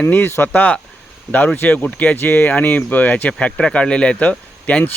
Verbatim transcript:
त्यांनी स्वतः दारूचे गुटख्याचे आणि ह्याचे फॅक्टऱ्या काढलेल्या आहेत. त्यांची